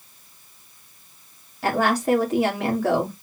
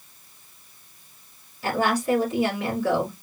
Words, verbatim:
At last they let the young man go,